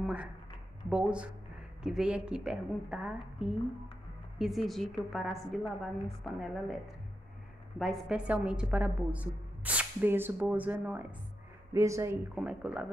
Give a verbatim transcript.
Bozo que veio aqui perguntar e exigir que eu parasse de lavar minhas panelas elétricas. Vai especialmente para Bozo. Beijo, Bozo, é nóis. Veja aí como é que eu lavo.